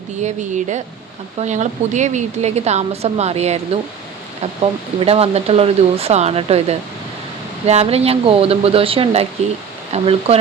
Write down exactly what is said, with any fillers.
പുതിയ വീട് അപ്പോൾ ഞങ്ങൾ പുതിയ വീട്ടിലേക്ക് താമസം മാറിയായിരുന്നു. അപ്പം ഇവിടെ വന്നിട്ടുള്ളൊരു ദിവസമാണ് കേട്ടോ ഇത്. രാവിലെ ഞാൻ ഗോതമ്പ് ദോശ ഉണ്ടാക്കി. അവൾക്ക്